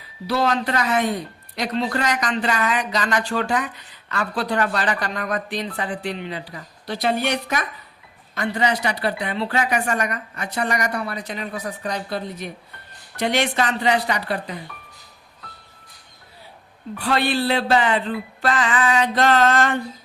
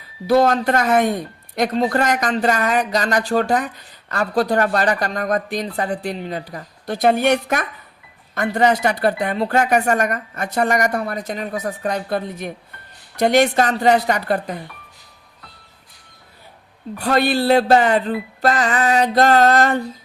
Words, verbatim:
दो अंतरा है ही, एक मुखरा एक अंतरा है। गाना छोटा है, आपको थोड़ा बड़ा करना होगा, तीन साढ़े तीन मिनट का। तो चलिए इसका अंतरा स्टार्ट करते हैं। मुखरा कैसा लगा? अच्छा लगा तो हमारे चैनल को सब्सक्राइब कर लीजिए। चलिए इसका अंतरा स्टार्ट करते हैं। भइल बारू पागल